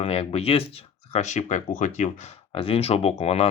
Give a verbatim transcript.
якби є така щіпка, яку хотів, а з іншого боку, вона